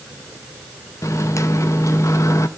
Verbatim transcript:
(no speech)